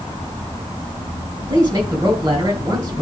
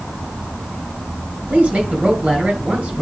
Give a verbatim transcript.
Please make the rope ladder at once.